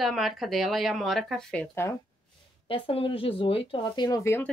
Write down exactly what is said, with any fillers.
A marca dela é Amora Café, tá? Peça número dezoito, ela tem noventa